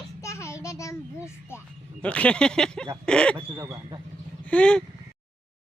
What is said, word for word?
Okay.